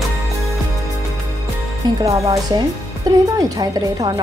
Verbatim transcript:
မင်္ဂလာပါရှင်။သတင်းတော်ရထိုင်တဲ့ဌာန